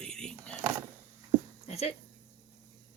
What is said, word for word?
eating. That's it.